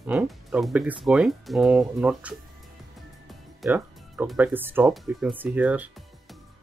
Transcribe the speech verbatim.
Hmm? Talkback is going. No, not. Yeah, talkback is stopped. You can see here